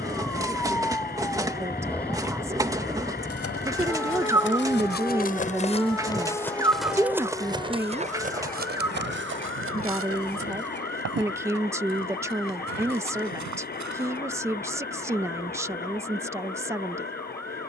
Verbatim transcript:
Taking you to own the dream of a new house. You must be free. Godwin said. When it came to the turn of any servant, he received sixty-nine shillings instead of seventy.